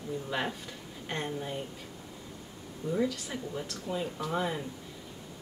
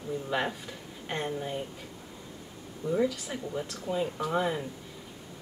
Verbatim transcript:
we left, and like we were just like, what's going on?